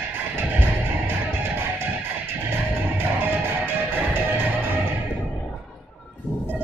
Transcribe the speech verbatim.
(no speech)